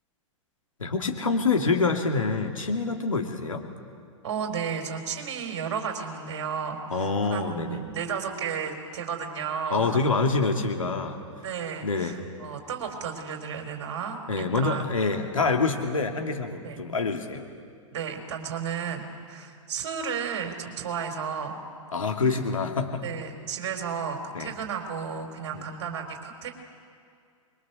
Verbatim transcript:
네, 혹시 평소에 즐겨 하시는 취미 같은 거 있으세요? 어, 네. 저 취미 여러 가지 있는데요. 어, 한 네네. 네다섯 개 어, 되거든요. 되게 많으시네요, 취미가. 네. 네네. 어, 어떤 것부터 들려드려야 되나? 네, 먼저, 일단, 예, 다 알고 싶은데, 한 개씩 한번 네. 좀 알려주세요. 네. 일단 저는 술을 좀 좋아해서, 아, 그러시구나. 네. 집에서 그 네. 퇴근하고 그냥 간단하게 칵테일